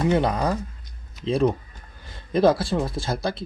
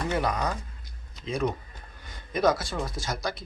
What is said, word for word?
동료나 얘로 얘도 아까처럼 봤을 때 잘 닦이